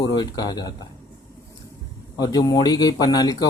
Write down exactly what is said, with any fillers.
फोरोइड कहा जाता है। और जो मोड़ी गई प्रणालिका